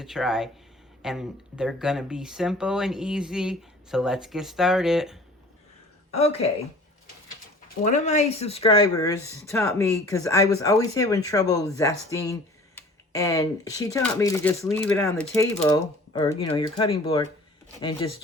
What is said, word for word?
to try. And they're gonna be simple and easy. So let's get started. Okay. One of my subscribers taught me, because I was always having trouble zesting, and she taught me to just leave it on the table, or, you know, your cutting board, and just